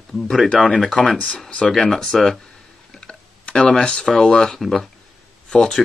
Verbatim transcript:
put it down in the comments. So again, that's uh, L M S file uh, number four two